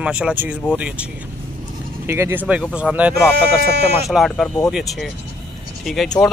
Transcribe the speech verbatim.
माशाल्लाह चीज़ बहुत ही अच्छी है। ठीक है, जिस भाई को पसंद आए तो रब्ता कर सकते हैं। माशाल्लाह हट पर बहुत ही अच्छे है। ठीक है, छोड़